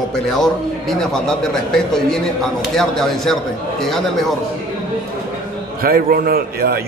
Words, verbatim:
Como peleador vine a faltarte respeto y vine a noquearte, a vencerte. Que gane el mejor. Hi Ronald. Uh,